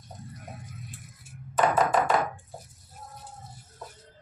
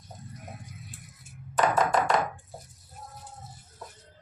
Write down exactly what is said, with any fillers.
(no speech)